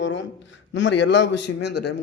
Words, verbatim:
வரும். இந்த மாதிரி எல்லா விஷயமே இந்த டைம்